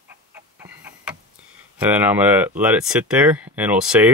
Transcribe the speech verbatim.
And then I'm gonna let it sit there and it'll save.